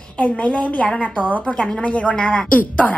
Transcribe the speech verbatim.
El mail les enviaron a todos porque a mí no me llegó nada. Y todas